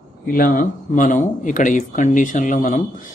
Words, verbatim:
ఇలా మనం ఇక్కడ ఇఫ్ కండిషన్లో మనం